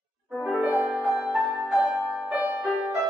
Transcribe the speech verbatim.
(no speech)